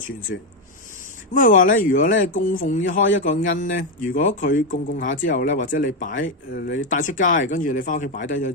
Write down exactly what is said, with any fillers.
傳說。咁佢話咧，如果咧供奉開一個龕咧，如果佢供供下之後咧，或者你擺誒你帶出街，跟住你翻屋企擺低咗。